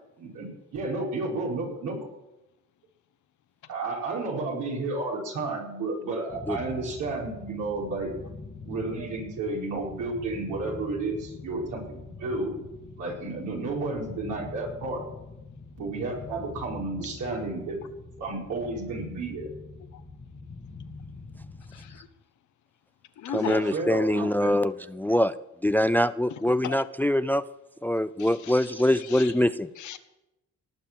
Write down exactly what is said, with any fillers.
Yeah, no, yo, bro, no, no. I, I don't know about being here all the time, but but I, I understand, you know, like relating to, you know, building whatever it is you're attempting to build. Like, you know, no, no one's denying that part, but we have to have a common understanding if I'm always going to be here. Common Okay. understanding of what? Did I not? w- Were we not clear enough, or what? What is what is what is missing?